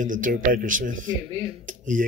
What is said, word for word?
The dirt biker Smith. Yeah,